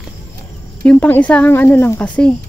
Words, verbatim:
Yung pang isahang ano lang kasi.